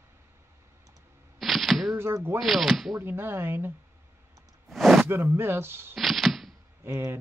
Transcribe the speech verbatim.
Here's Arguello, forty-nine. He's going to miss. And